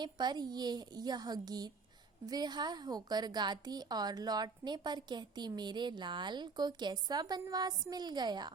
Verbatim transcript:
पर ये यह गीत विरहा होकर गाती और लौटने पर कहती, मेरे लाल को कैसा बनवास मिल गया।